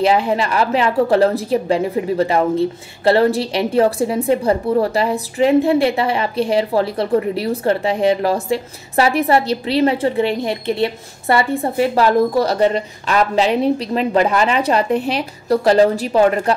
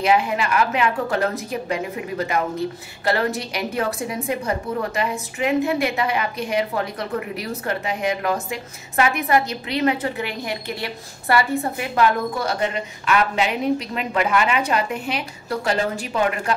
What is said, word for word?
किया है ना। अब मैं आपको कलौंजी के बेनिफिट भी बताऊंगी। कलौंजी एंटीऑक्सीडेंट से भरपूर होता है, स्ट्रेंथन देता है, आपके हेयर फॉलिकल को रिड्यूस करता है हेयर लॉस से। साथ ही साथ ये प्री मैच्योर ग्रेइंग हेयर के लिए, साथ ही सफ़ेद बालों को अगर आप मेलानिन पिगमेंट बढ़ाना चाहते हैं तो कलौंजी पाउडर का